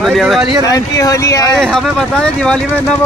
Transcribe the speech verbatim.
दिवाली है, हमें पता है दिवाली में